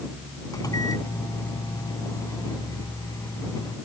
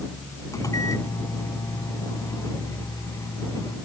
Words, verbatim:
(no speech)